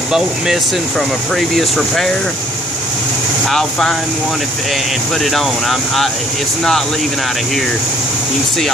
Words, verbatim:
bolt missing from a previous repair, I'll find one if, and put it on. I'm, I, it's not leaving out of here. You can see